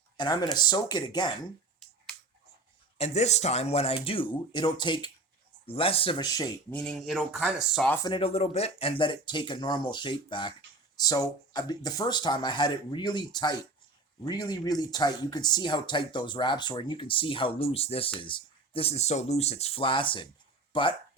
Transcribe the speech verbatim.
and I'm going to soak it again. And this time when I do, it'll take less of a shape, meaning it'll kind of soften it a little bit and let it take a normal shape back. So I, the first time I had it really tight, really, really tight. You could see how tight those wraps were, and you can see how loose this is. This is so loose, it's flaccid. But